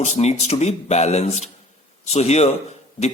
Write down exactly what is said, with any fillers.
needs to be balanced. So here the